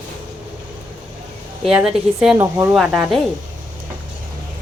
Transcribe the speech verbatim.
এয়া যে দেখিছে নহৰু আদা দেই